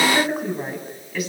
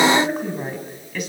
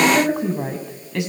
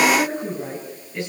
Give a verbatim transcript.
perfectly right. As